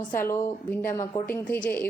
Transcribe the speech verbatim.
મસાલો ભીંડામાં કોટિંગ થઈ જાય